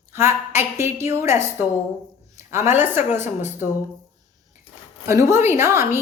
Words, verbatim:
हा ॲटिट्यूड असतो. आम्हाला सगळं समजतो, अनुभवी ना आम्ही.